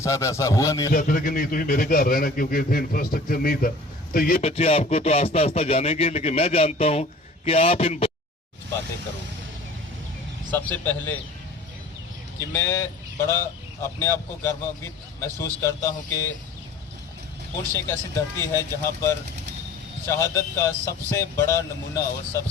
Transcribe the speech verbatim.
साथ ऐसा हुआ नहीं जाता कि नहीं तुम्हें मेरे घर रहना क्योंकि इतने इंफ्रास्ट्रक्चर नहीं था। तो ये बच्चे आपको तो आस्ता आस्ता जानेंगे, लेकिन मैं जानता हूँ कि आप इन बातें करो। सबसे पहले कि मैं बड़ा अपने आप को गर्वान्वित महसूस करता हूँ कि पुंछ एक ऐसी धरती है जहाँ पर शहादत का सबसे बड़ा नमूना और सबसे